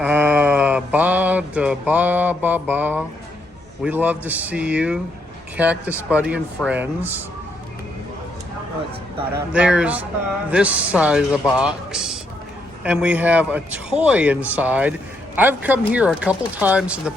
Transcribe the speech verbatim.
Uh, ba, da, ba, ba, ba. We love to see you, Cactus Buddy and friends. There's this size of box, and we have a toy inside. I've come here a couple times in the